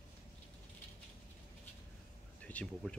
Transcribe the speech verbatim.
돼지 목을 좀